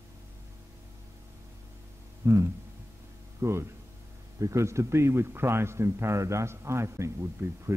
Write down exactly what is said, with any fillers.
Hmm. Good. Because to be with Christ in paradise, I think, would be pretty